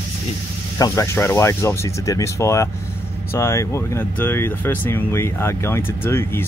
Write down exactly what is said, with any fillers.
it comes back straight away because obviously it's a dead misfire. So what we're going to do, the first thing we are going to do is